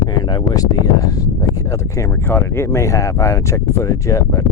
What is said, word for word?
and I wish the, uh, the other camera caught it. It may have. I haven't checked the footage yet, but